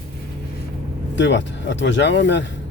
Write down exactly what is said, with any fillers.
Tai vat, atvažiavome,